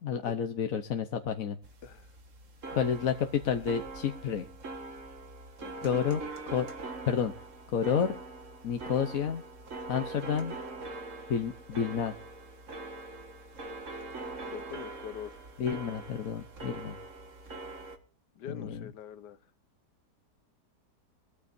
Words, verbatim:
a, a los Beatles en esta página. ¿Cuál es la capital de Chipre? Coro, Cor, perdón, Koror, Nicosia, Ámsterdam, Vil, Vilna. Vilna, perdón, Vilna. Yo no sé, la verdad.